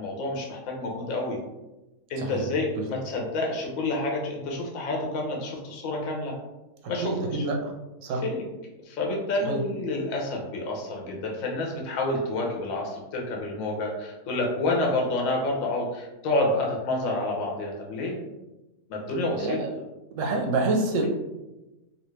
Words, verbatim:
الموضوع مش محتاج مجهود أوي، أنت صحيح، إزاي ما بالضبط. تصدّقش كل حاجة تش أنت شُفت حياته كاملة، أنت شُفت الصورة كاملة؟ ما أكيد، أكيد شُفتش، لأ، صح. fake صحيح. فبالتالي للأسف بيأثّر جدًا، فالناس بتحاول تواكب العصر، بتركب الموجة، تقول لك وأنا برضه، أنا برضه عاوز تقعد بقى تتمنظر على بعضيها، طَب ليه؟ ما الدنيا آآ بسيطة. باح باحس